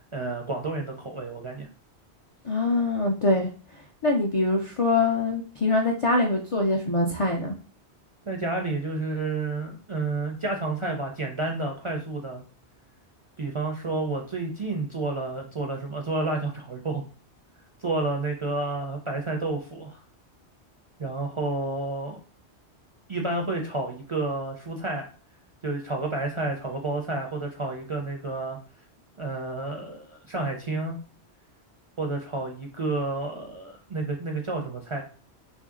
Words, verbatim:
呃广东人的口味，我感觉。啊，对，那你比如说平常在家里会做些什么菜呢？在家里就是嗯、呃家常菜吧，简单的、快速的。比方说，我最近做了做了什么？做了辣椒炒肉，做了那个白菜豆腐，然后一般会炒一个蔬菜，就是炒个白菜，炒个包菜，或者炒一个那个呃上海青，或者炒一个那个那个叫什么菜？